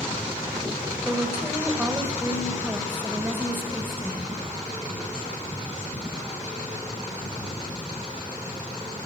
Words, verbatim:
The two olive green cups that are making this pastry.